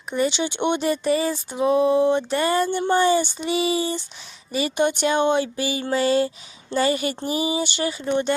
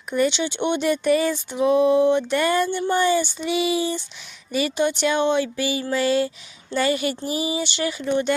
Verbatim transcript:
Кличуть у дитинство, де немає сліз, літо це обійми найрідніших людей.